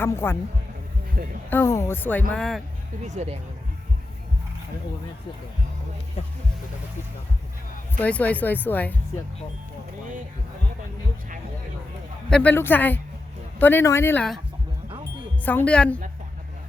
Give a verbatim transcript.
อำขวัญโอ้โหสวยมากที่พี่เสื้อแดงเลยนะอันนั้นโอ้แม่เสื้อแดงสวยสวยสวยสวยเสื้อคอเป็นเป็นลูกชายตัวน้อยๆนี่เหรอสองเดือน